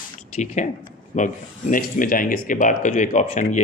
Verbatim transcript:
ठीक है। नेक्स्ट में जाएंगे, इसके बाद का जो एक ऑप्शन ये